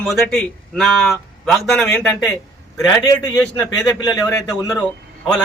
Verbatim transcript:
మొదటి నా వాగ్దానం ఏంటంటే గ్రాడ్యుయేట్ చేసిన పేద పిల్లలు ఎవరైతే ఉన్నారో